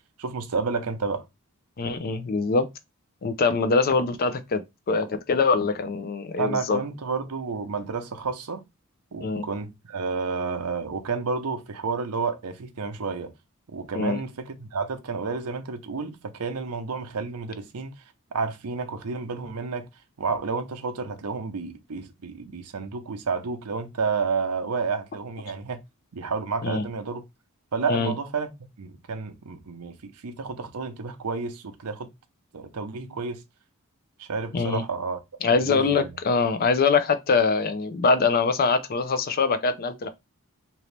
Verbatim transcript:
شوف مستقبلك انت بقى. م- م، بالظبط. انت المدرسة برضو بتاعتك كانت كانت كده ولا كان ايه انا بالظبط؟ كنت برضو مدرسة خاصة، م- وكنت آه وكان برضو في حوار اللي هو فيه اهتمام شوية، م- وكمان فكرة إن العدد كان قليل زي ما انت بتقول، فكان الموضوع مخلي المدرسين عارفينك واخدين بالهم منك. ولو انت شاطر هتلاقيهم بي بي بي بيساندوك ويساعدوك، لو انت واقع هتلاقيهم يعني ها بيحاولوا معاك على قد م- ما يقدروا. فلا م- الموضوع فعلا كان م- في في تاخد تاخد انتباه كويس، وبتاخد توجيه كويس. مش عارف م. بصراحة عايز اقول ليه يعني. لك اه عايز اقول لك حتى يعني بعد انا مثلا قعدت في مدرسة خاصة شوية، بعد كده اتنقلت